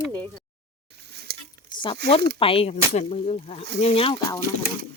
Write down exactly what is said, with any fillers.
สับวนไปกับเพื่อนมือเลยค่ะเงี้ยวๆเก่านะคะ